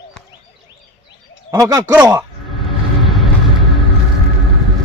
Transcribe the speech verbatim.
હવે કાંક કરો.